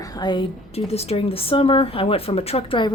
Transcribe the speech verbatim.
I do this during the summer. I went from a truck driver